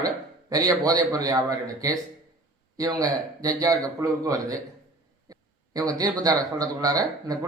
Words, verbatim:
பெரிய போதைப்பொருள் வியாபாரியோட கேஸ் இவங்க ஜட்ஜாக இருக்க குழுவுக்கு வருது. இவங்க தீர்ப்பு தர சொல்கிறதுக்குள்ளார இந்த